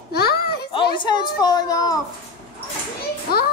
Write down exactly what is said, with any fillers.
Ah, his oh, his head's falling off. Oh.